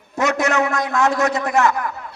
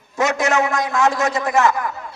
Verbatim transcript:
పోటీలో ఉన్నాయి నాలుగో జతగా